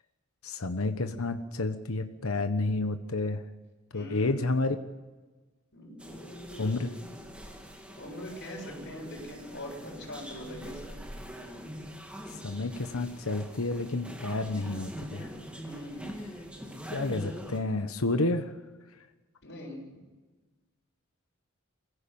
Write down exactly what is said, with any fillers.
समय के साथ चलती है, पैर नहीं होते, तो एज हमारी, उम्र। उम्र कह सकते हैं, लेकिन और अच्छा आंसर बताइए सर। समय के साथ चलती है लेकिन पैर नहीं होते, क्या कह सकते हैं, सूर्य। नहीं।